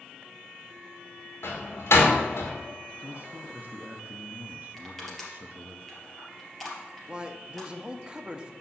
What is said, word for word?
Let's start at the afternoon ones. Do you have a lot of stuff already? Why, there's a whole cupboard